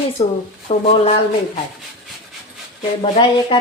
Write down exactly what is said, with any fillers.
તો બહુ લાલ નહીં થાય કે બધા એકાદ